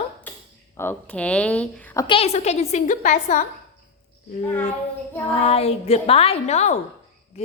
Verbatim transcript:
Okay. Okay, so can you sing goodbye song? Goodbye. Goodbye. No.